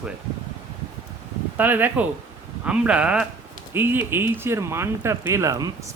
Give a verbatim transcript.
Square. তাহলে দেখো আমরা এই যে এইচ এর মানটা পেলাম